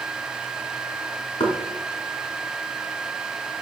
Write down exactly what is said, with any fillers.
(no speech)